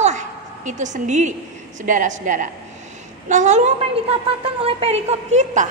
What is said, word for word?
Allah itu sendiri, saudara-saudara. Nah, lalu apa yang dikatakan oleh perikop kita?